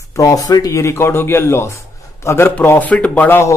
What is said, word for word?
Profit, ये record हो गया लॉस। तो अगर प्रॉफिट बड़ा हो